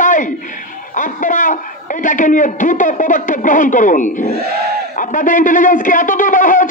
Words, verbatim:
তাই আপনারা এটাকে নিয়ে দ্রুত পদক্ষেপ গ্রহণ করুন। আপনাদের ইন্টেলিজেন্স কি এত দুর্বল হয়েছে?